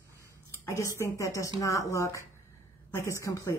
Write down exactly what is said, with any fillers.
I just think that does not look like it's complete.